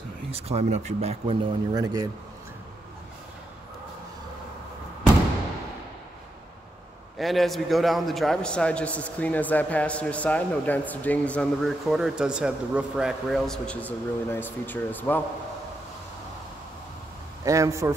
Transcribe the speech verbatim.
He's climbing up your back window on your Renegade. And as we go down the driver's side, just as clean as that passenger side, no dents or dings on the rear quarter. It does have the roof rack rails, which is a really nice feature as well. And for